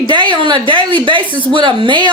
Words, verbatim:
day on a daily basis with a male